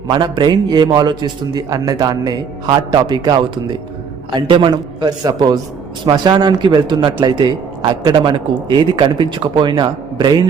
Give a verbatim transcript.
మన బ్రెయిన్ ఏం ఆలోచిస్తుంది అనే దాన్నే హాట్ టాపిక్గా అవుతుంది. అంటే మనం ఫర్ సపోజ్ శ్మశానానికి వెళ్తున్నట్లయితే అక్కడ మనకు ఏది కనిపించకపోయినా బ్రెయిన్